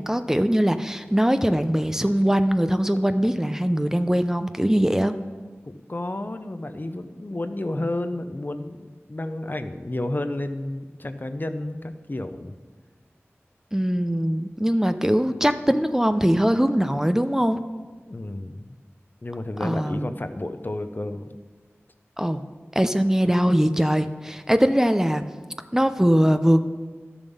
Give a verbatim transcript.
Có kiểu như là nói cho bạn bè xung quanh, người thân xung quanh biết là hai người đang quen không? Kiểu như vậy không? Cũng có, nhưng mà bạn ấy vẫn muốn nhiều hơn, bạn muốn đăng ảnh nhiều hơn lên trang cá nhân các kiểu. Ừm, nhưng mà kiểu chắc tính của ông thì hơi hướng nội đúng không? Ừ. Nhưng mà thực ra bạn ấy Ờ, còn phản bội tôi cơ. ồ, ê sao nghe đau vậy trời? Ê tính ra là nó vừa vừa